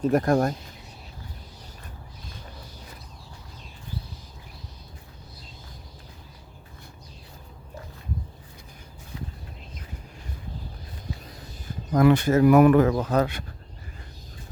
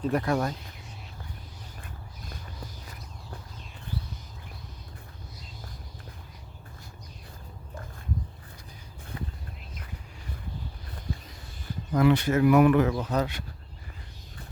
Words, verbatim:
দেখা যায়। মানুষের নম্র ব্যবহার।